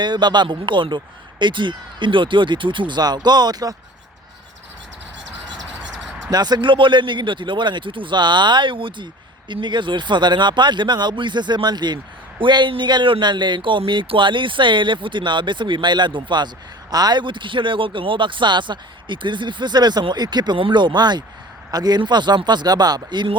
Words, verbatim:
babamba umqondo ethi indoda yodi thuthu zawo kodwa nase kuloboleni indoda ilobola ngethuthu zawo hayi ukuthi inikezwe wesifazane ngaphandle mangabuyise semandleni uyayinika lelo nani lenkomo igcwalisele futhi nawe bese kuyimayilanda umfazi hayi ukuthi khishelo konke ngoba kusasa igcina isebenzisa ngo ikhiphe ngomlomo hayi akuyena umfazi wami umfazi kaBaba